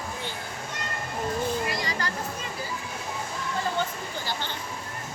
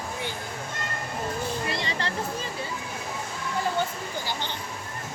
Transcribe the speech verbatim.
yang atas atas ni ada. Kalau was ikut dah.